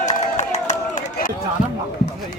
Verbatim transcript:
చాలా